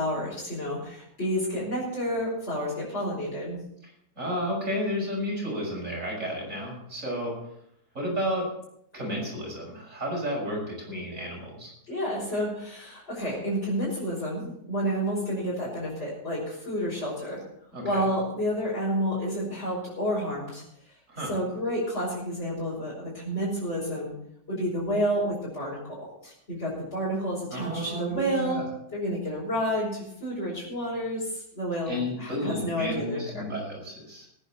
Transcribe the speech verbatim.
flowers, you know, bees get nectar, flowers get pollinated. Ah, okay, there's a mutualism there. I got it now. So, what about commensalism? How does that work between animals? Yeah, so okay, in commensalism, one animal's gonna get that benefit, like food or shelter, Okay. while the other animal isn't helped or harmed. Huh. So a great classic example of a, of a commensalism would be the whale with the barnacle. You've got the barnacles attached to the Oh, whale, yeah. they're gonna get a ride to food-rich waters. The whale And ha- has boom, no idea and they're there. symbiosis.